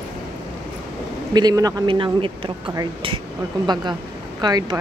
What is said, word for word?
Bili mo na kami ng Metro card. Or kumbaga, card pa.